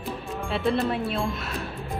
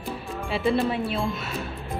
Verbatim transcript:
Ito naman yung